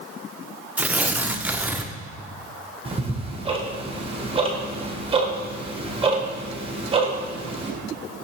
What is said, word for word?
(no speech)